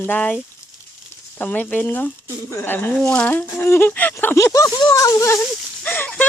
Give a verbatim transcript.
đâyทำไม่เป็นก็แต่มั่วทำมั่วมั่วเหมือน